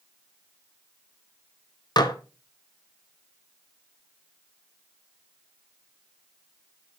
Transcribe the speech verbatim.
(no speech)